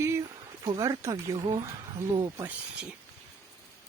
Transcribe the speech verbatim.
і повертав його лопасті.